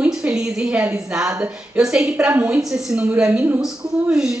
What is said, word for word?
muito feliz e realizada. Eu sei que para muitos esse número é minúsculo,